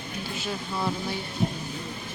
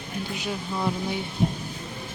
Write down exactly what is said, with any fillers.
Дуже гарний.